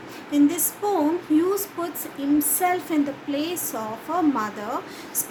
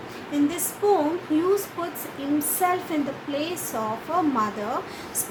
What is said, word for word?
In this poem, Hughes puts himself in the place of a mother,